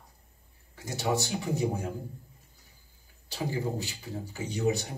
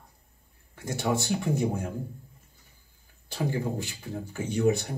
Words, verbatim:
근데 저 슬픈 게 뭐냐면 천구백오십구 년 그 이월 삼일